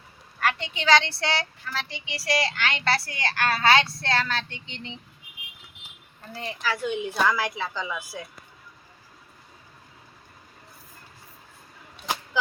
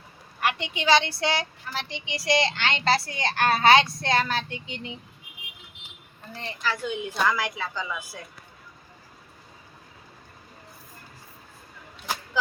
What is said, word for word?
આ ટીકી વાળી છે, આમાં ટીકી છે, અહીં પાછી આ હાર છે આમાં ટીકીની, અને આ જોઈ લીધો આમાં એટલા કલર છે.